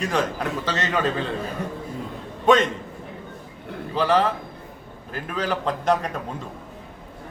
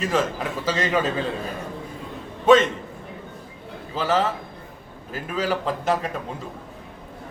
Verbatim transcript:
కింద అది అంటే కొత్తగా చేసినాడు ఎమ్మెల్యే పోయింది. ఇవాళ రెండు వేల పద్నాలుగు కంటే ముందు